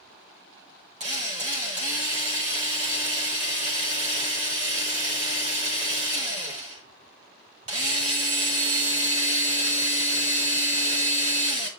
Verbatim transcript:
(no speech)